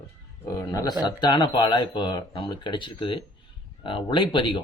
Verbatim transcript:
நல்ல சத்தான பாலாக இப்போ நம்மளுக்கு கிடைச்சிருக்குது. உழைப்பு அதிகம்.